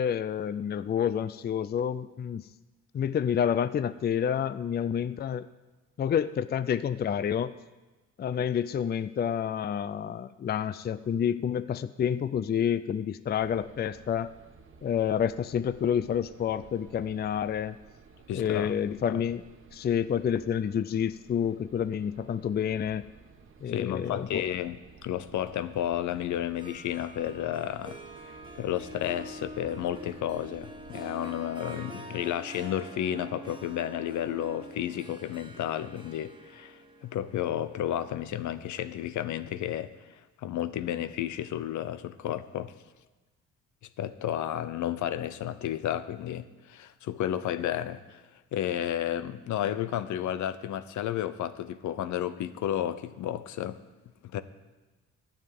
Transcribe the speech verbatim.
eh, nervoso, ansioso, mh, mettermi là davanti a una tela mi aumenta, so che per tanti è il contrario, a me invece aumenta l'ansia, quindi come passatempo così che mi distraga la testa, eh, resta sempre quello di fare lo sport, di camminare, Ci sta. eh, di farmi se qualche lezione di jiu-jitsu, che quella mi, mi fa tanto bene, Sì, ma eh, un po'. infatti lo sport è un po' la migliore medicina per, eh, per lo stress, per molte cose. È un, eh, rilascia endorfina, fa proprio bene a livello fisico che mentale, quindi è proprio provato, mi sembra anche scientificamente che ha molti benefici sul, sul corpo rispetto a non fare nessuna attività, quindi su quello fai bene. E, no, io per quanto riguarda arti marziali avevo fatto tipo quando ero piccolo kickbox.